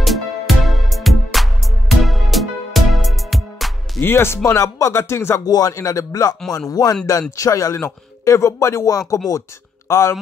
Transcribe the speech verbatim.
Yes, man, a bag of things are going on in the black man. One done trial, you know. Everybody want to come out. All